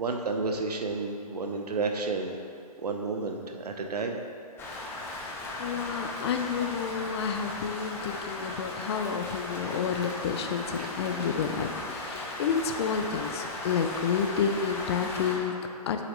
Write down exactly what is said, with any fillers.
one conversation, one interaction, one moment at a time. Yeah, and you know, I have been thinking about how often we overlook patience in everyday life. Even small things like waiting in traffic or